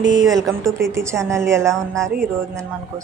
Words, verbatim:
Welcome to Preethi channel. ఎలా ఉన్నారు? ఈరోజు నేను మన కోసం